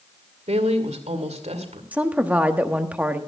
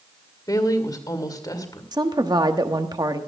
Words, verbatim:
Bailey was almost desperate. Some provide that one party